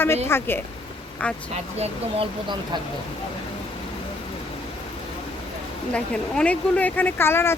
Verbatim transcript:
দামে থাকে। আচ্ছা আজকে একদম অল্প দাম থাকবে। দেখেন অনেকগুলো এখানে কালার